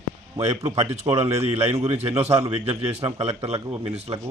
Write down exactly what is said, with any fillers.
ఎప్పుడు పట్టించుకోవడం లేదు. ఈ లైన్ గురించి ఎన్నోసార్లు విజ్ఞప్తి చేసినాం కలెక్టర్లకు, మినిస్టర్లకు.